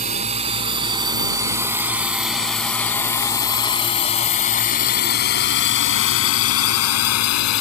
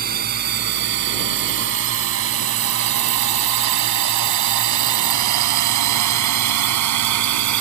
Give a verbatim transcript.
(no speech)